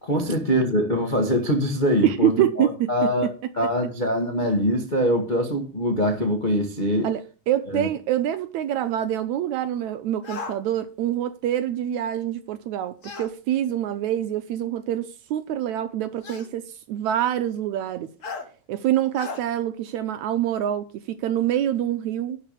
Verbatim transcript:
Com certeza, eu vou fazer tudo isso daí. Portugal tá, tá já na minha lista, é o próximo lugar que eu vou conhecer. Olha, eu tenho, eu devo ter gravado em algum lugar no meu, meu computador um roteiro de viagem de Portugal, porque eu fiz uma vez e eu fiz um roteiro super legal que deu para conhecer s- vários lugares. Eu fui num castelo que chama Almorol, que fica no meio de um rio.